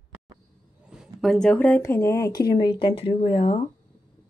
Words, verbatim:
먼저 후라이팬에 기름을 일단 두르고요.